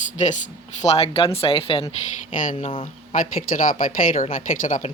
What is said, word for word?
this flag gun safe, and and uh, I picked it up. I paid her, and I picked it up and